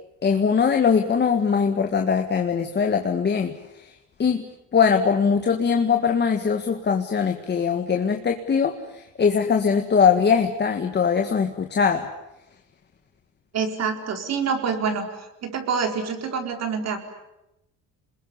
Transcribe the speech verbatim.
es uno de los íconos más importantes acá en Venezuela también. Y bueno, por mucho tiempo ha permanecido sus canciones, que aunque él no esté activo, esas canciones todavía están y todavía son escuchadas. Exacto, sí, no, pues bueno, ¿qué te puedo decir? Yo estoy completamente de acuerdo.